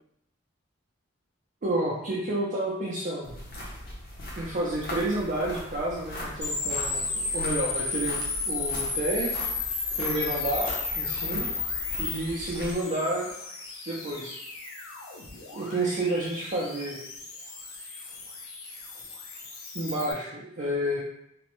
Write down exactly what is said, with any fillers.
Ó, o que que eu tava pensando? Em fazer três andares de casa, né? Contando com, ou melhor, vai ter o térreo, primeiro andar em cima e segundo andar depois. Eu pensei a gente fazer embaixo é,